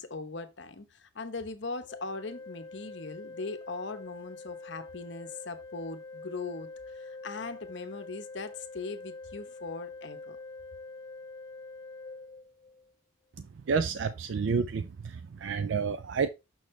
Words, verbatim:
over time, and the rewards aren't material, they are moments of happiness, support, growth, and memories that stay with you forever. Yes, absolutely. And uh, I